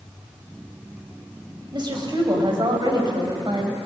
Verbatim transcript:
Mister Struble has already killed the plan.